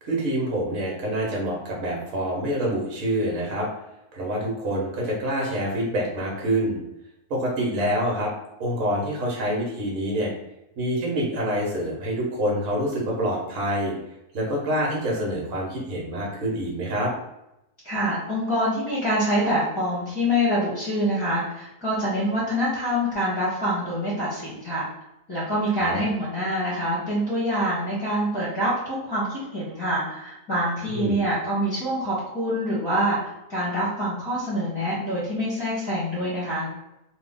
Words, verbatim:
คือทีมผมเนี่ยก็น่าจะเหมาะกับแบบฟอร์มไม่ระบุชื่อนะครับเพราะว่าทุกคนก็จะกล้าแชร์ฟีดแบ็กมากขึ้นปกติแล้วอะครับองค์กรที่เขาใช้วิธีนี้เนี่ยมีเทคนิคอะไรเสริมให้ทุกคนเขารู้สึกว่าปลอดภัยแล้วก็กล้าที่จะเสนอความคิดเห็นมากขึ้นอีกไหมครับค่ะองค์กรที่มีการใช้แบบฟอร์มที่ไม่ระบุชื่อนะคะก็จะเน้นวัฒนธรรมการรับฟังโดยไม่ตัดสินค่ะแล้วก็มีการให้ครับหัวหน้านะคะเป็นตัวอย่างในการเปิดรับทุกความคิดเห็นค่ะบางที่อืมเนี่ยก็มีช่วงขอบคุณหรือว่าการรับฟังข้อเสนอแนะโดยที่ไม่แทรกแซงด้วยนะคะ